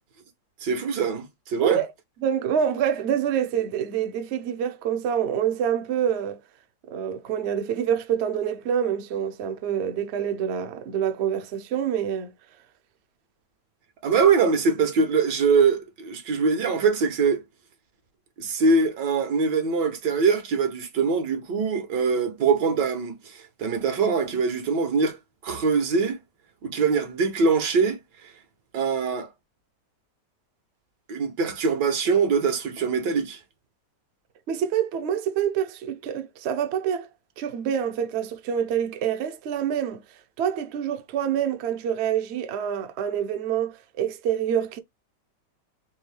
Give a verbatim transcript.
C'est fou ça, hein. C'est Ouais. vrai. Donc, bon, bref, désolé, c'est des, des- des faits divers comme ça. On, on s'est un peu. Euh, euh, comment dire, des faits divers, je peux t'en donner plein, même si on s'est un peu décalé de la, de la conversation. Mais euh, Ah bah oui, non, mais c'est parce que le- je, ce que je voulais dire en fait, c'est que c'est c'est un événement extérieur qui va justement, du coup, euh, pour reprendre ta, ta métaphore, hein, qui va justement venir creuser ou qui va venir déclencher un- une perturbation de ta structure métallique. Mais c'est pas, pour moi, c'est pas une persu- que- ça va pas perturber en fait la structure métallique. Elle reste la même. Toi, tu es toujours toi-même quand tu réagis à un événement extérieur qui